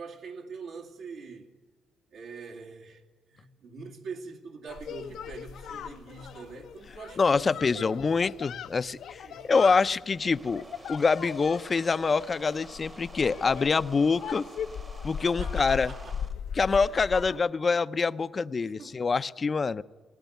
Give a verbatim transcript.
Eu acho que ainda tem um lance é, muito específico do Gabigol que pega pro flamenguista, né? Nossa, pesou muito. Assim, eu acho que, tipo, o Gabigol fez a maior cagada de sempre, que é abrir a boca, porque um cara... Que a maior cagada do Gabigol é abrir a boca dele, assim. Eu acho que, mano...